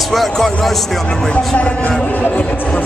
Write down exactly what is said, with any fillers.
It's worked quite nicely on the wings.